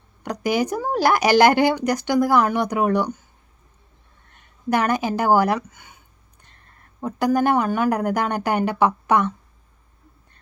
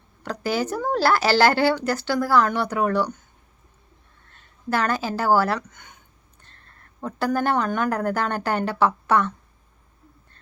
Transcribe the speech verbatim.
പ്രത്യേകിച്ചൊന്നുമില്ല, എല്ലാവരും ജസ്റ്റ് ഒന്ന് കാണും അത്രേ ഉള്ളൂ. ഇതാണ് എൻ്റെ കോലം. ഒട്ടും തന്നെ വണ്ണം ഉണ്ടായിരുന്നു. ഇതാണ് കേട്ടോ എൻ്റെ പപ്പ.